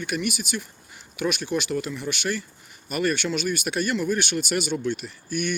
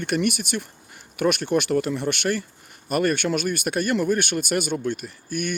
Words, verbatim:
Кілька місяців, трошки коштуватиме грошей, але якщо можливість така є, ми вирішили це зробити. І